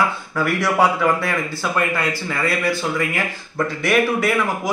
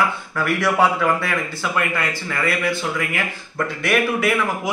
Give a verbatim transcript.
நான் வீடியோ பார்த்துட்டு வந்தேன், எனக்கு டிசப்பாயிண்ட் ஆயிடுச்சு நிறைய பேர் சொல்றீங்க. பட் டே டு டே நம்ம